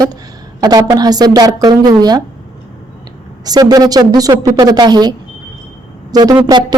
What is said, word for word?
आता आपण हा शेप डार्क करून घेऊया। शेप देण्याची अगदी सोपी पद्धत आहे। जर तुम्ही प्रॅक्टिस